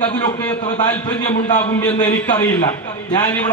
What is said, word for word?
അതിലൊക്കെ എത്ര താല്പര്യമുണ്ടാകും എന്ന് എനിക്കറിയില്ല. ഞാനിവിടെ